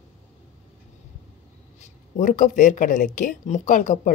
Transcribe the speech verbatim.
ஒரு கப் வேர்க்கடலைக்கு முக்கால் கப்